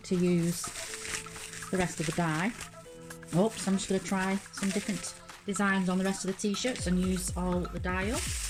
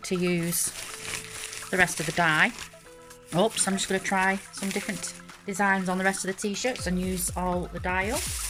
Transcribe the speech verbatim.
to use the rest of the dye. Oops, I'm just going to try some different designs on the rest of the t-shirts and use all the dye up.